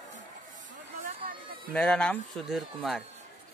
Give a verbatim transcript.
मेरा नाम सुधीर कुमार।